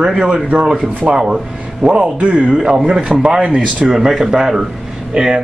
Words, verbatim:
Granulated garlic and flour. What I'll do, I'm going to combine these two and make a batter. And